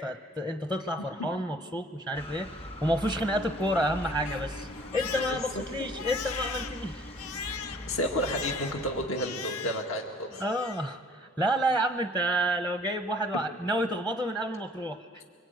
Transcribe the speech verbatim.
فانت تطلع فرحان مبسوط مش عارف ايه، وما فيش خناقات الكوره اهم حاجه، بس انت ما بصيتليش، انت ما عملتليش. بس هي كوره حديد ممكن تاخد بيها اللي قدامك عادي خالص. اه لا لا يا عم، انت لو جايب واحد وع- ناوي تخبطه من قبل ما تروح.